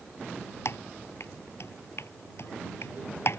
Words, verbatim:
(no speech)